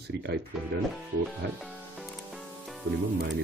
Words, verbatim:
three i twelve dan four i kun immoo minus